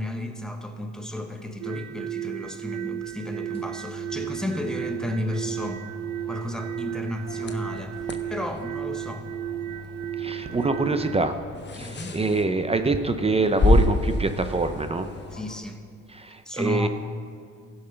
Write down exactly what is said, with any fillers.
realizzato appunto solo perché ti trovi quello, ti trovi lo stipendio più basso. Cerco sempre di orientarmi verso qualcosa internazionale, però non lo so. Una curiosità, eh, hai detto che lavori con più piattaforme, no? Sì, sì. Sono... E...